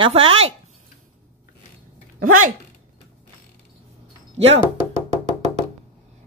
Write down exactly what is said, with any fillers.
Cà phê. Cà phê. Vô.